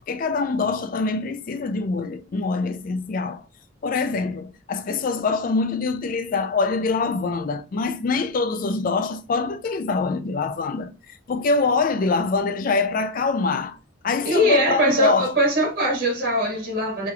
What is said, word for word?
Porque cada um gosta também precisa de um óleo, um óleo essencial. Por exemplo, as pessoas gostam muito de utilizar óleo de lavanda, mas nem todos os doshas podem utilizar óleo de lavanda, porque o óleo de lavanda ele já é para acalmar. Aí se eu E é, comprar um pois eu, dosha, pois eu gosto de usar óleo de lavanda.